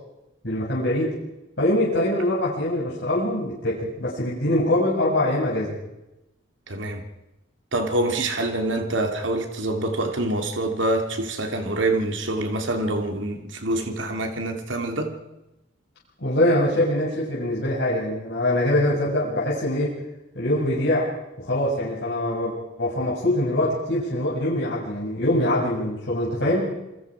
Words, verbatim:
للمكان بعيد، فيومي تقريبا الاربع ايام اللي بشتغلهم بيتاكل، بس بيديني مقابل اربع ايام اجازه. تمام. طب هو مفيش حل ان انت تحاول تظبط وقت المواصلات ده، تشوف سكن قريب من الشغل مثلا لو فلوس متاحة معاك ان انت تعمل ده؟ والله انا شايف ان هي مش هتفرق بالنسبه لي حاجه، يعني انا انا كده كده مصدق، بحس ان ايه اليوم بيضيع وخلاص يعني، فانا فانا مبسوط ان الوقت كتير عشان الوقت- اليوم بيعدي، يعني اليوم بيعدي من الشغل، انت فاهم؟